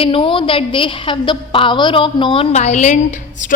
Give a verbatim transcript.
They know that they have the power of non-violent